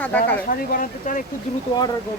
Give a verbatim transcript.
সাদা কালার শাড়ি বানাতে চান একটু দ্রুত অর্ডার করুন।